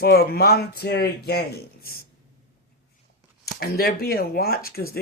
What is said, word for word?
for monetary gains. And they're being watched because